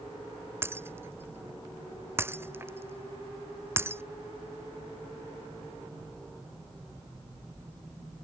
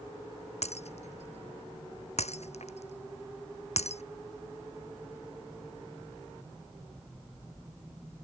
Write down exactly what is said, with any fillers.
(no speech)